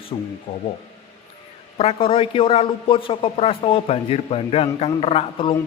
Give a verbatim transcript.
Sungkawa. Prakara iki ora luput saka prastawa banjir bandhang kang nerak telung